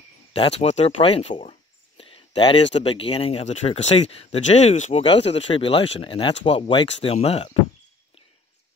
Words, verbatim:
That's what they're praying for. That is the beginning of the tribulation. Because see, the Jews will go through the tribulation, and that's what wakes them up.